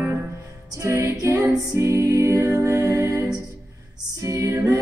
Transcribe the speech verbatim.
Take and seal it, seal it.